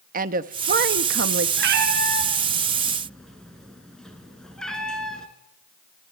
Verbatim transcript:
and a fine comely...